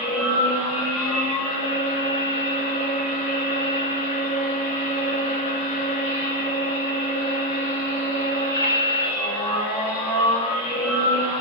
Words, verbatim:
(no speech)